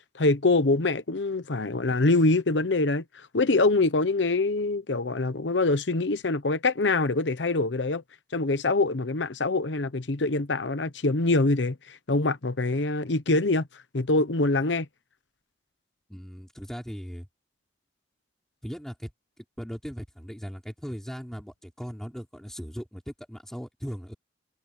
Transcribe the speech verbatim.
thầy cô, bố mẹ cũng phải, gọi là, lưu ý cái vấn đề đấy. Không biết thì ông thì có những cái, kiểu, gọi là, cũng có bao giờ suy nghĩ xem là có cái cách nào để có thể thay đổi cái đấy không? Trong một cái xã hội mà cái mạng xã hội hay là cái trí tuệ nhân tạo nó đã chiếm nhiều như thế, ông bạn có cái, a, ý kiến gì không? Thì tôi cũng muốn lắng nghe. Ừm, thực ra thì thứ nhất là cái cái và đầu tiên phải khẳng định rằng là cái thời gian mà bọn trẻ con nó được, gọi là, sử dụng và tiếp cận mạng xã hội thường là